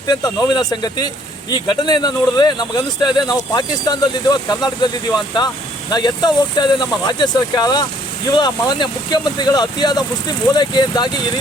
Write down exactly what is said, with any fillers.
ಅತ್ಯಂತ ನೋವಿನ ಸಂಗತಿ. ಈ ಘಟನೆಯನ್ನು ನೋಡಿದ್ರೆ ನಮಗನ್ನಿಸ್ತಾ ಇದೆ ನಾವು ಪಾಕಿಸ್ತಾನದಲ್ಲಿದ್ದೀವ ಕರ್ನಾಟಕದಲ್ಲಿದ್ದೀವ ಅಂತ. ನಾವು ಎತ್ತ ಹೋಗ್ತಾ ಇದೆ ನಮ್ಮ ರಾಜ್ಯ ಸರ್ಕಾರ. ಇವರ ಮಾನ್ಯ ಮುಖ್ಯಮಂತ್ರಿಗಳ ಅತಿಯಾದ ಮುಸ್ಲಿಂ ಓಲೈಕೆಯಿಂದಾಗಿ